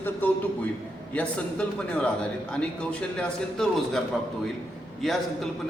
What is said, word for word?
तर कौतुक होईल या संकल्पनेवर आधारित आणि कौशल्य असेल तर रोजगार प्राप्त होईल या संकल्पने